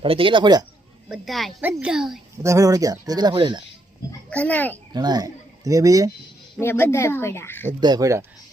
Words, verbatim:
તળે કેટલા ફોડ્યા? બધાય બધાય બધા ફોડ્યા ક્યાં? તે કેટલા ફોડેલા? ઘણાય ઘણાય. તમે બે? મેં બધાય ફોડ્યા. બધાય ફોડ્યા.